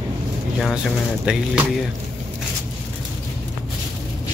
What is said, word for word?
यहाँ से मैंने दही ले ली है।